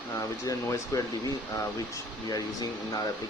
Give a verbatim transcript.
uh, which is a NoSQL D B uh, which we are using in our application.